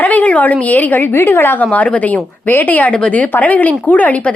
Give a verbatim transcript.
பறவைகள் வாழும் ஏரிகள் வீடுகளாக மாறுவதையும், வேட்டையாடுவது, பறவைகளின் கூடு அழிப்பதை